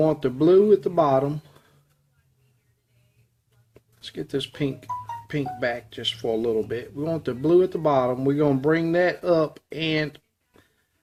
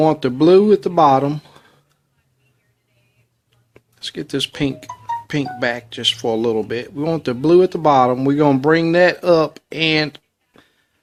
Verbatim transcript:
I want the blue at the bottom. Let's get this pink pink back just for a little bit. We want the blue at the bottom. We're going to bring that up and